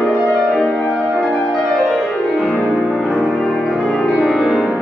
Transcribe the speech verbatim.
(no speech)